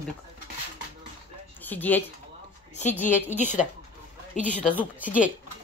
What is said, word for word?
Сидеть. Сидеть. Иди сюда. Иди сюда, зуб. Сидеть.